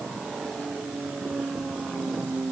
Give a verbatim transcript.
(no speech)